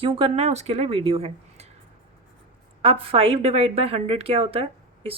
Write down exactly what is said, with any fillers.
क्यों करना है उसके लिए वीडियो है। अब फाइव डिवाइड बाय हंड्रेड क्या होता है, इस